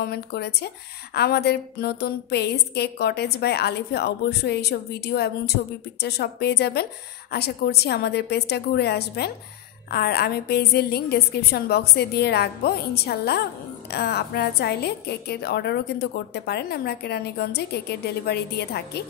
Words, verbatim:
Comment করেছে আমাদের নতুন পেজ কেক কটেজ বাই আলিফে অবশ্যই এই সব ভিডিও এবং ছবি পিকচার সব পেয়ে যাবেন। আশা করছি আমাদের পেজটা ঘুরে আসবেন। আর আমি পেজের লিংক ডেসক্রিপশন বক্সে দিয়ে রাখবো। ইনশাল্লাহ আপনারা চাইলে কেকের অর্ডারও কিন্তু করতে পারেন। আমরা কেরানীগঞ্জে কেকের ডেলিভারি দিয়ে থাকি।